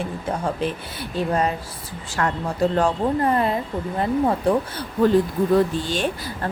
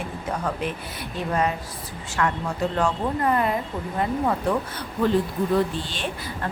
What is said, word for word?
দিতে হবে। এবার স্বাদ মতো লবণ আর পরিমাণ মতো হলুদ গুঁড়ো দিয়ে